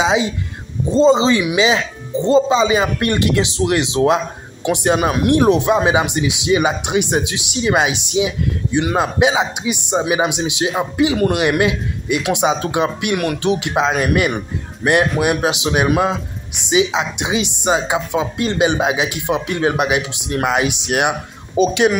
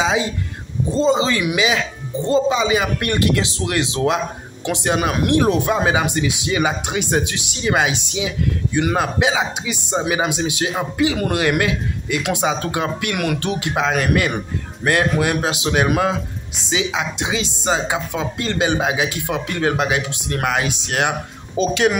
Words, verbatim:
gros rumeur, gros parler en pile qui est sous réseau concernant Milova, mesdames et messieurs, l'actrice du cinéma haïtien, une belle actrice, mesdames et messieurs, en pile moun remet et comme ça tout grand pile moun tout qui pas remet. Mais moi personnellement, c'est actrice qui fait pile belle bagaille, qui fait pile belle bagaille pour le cinéma haïtien. Aucun